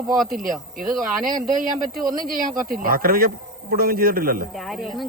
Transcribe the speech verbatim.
പോകത്തില്ലയോ? ഇത് ആന എന്തോ ചെയ്യാൻ പറ്റും? ഒന്നും ചെയ്യാൻ ഒക്കത്തില്ല. ആക്രമിക്കപ്പെടുകയും ചെയ്തിട്ടില്ലല്ലോ.